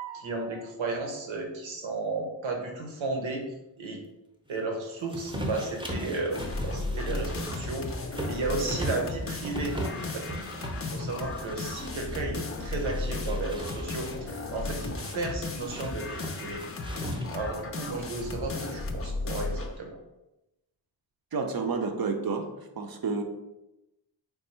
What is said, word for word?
qui ont des croyances euh, qui sont pas du tout fondées et, et leur source, bah, c'était euh, bah, c'était les réseaux sociaux. Et il y a aussi la vie privée. En fait, il faut savoir que si quelqu'un est très actif dans les réseaux sociaux, en fait, il perd cette notion de vie privée. Alors, moi, je voulais savoir ce que tu penses quoi exactement. Je suis entièrement d'accord avec toi. Je pense que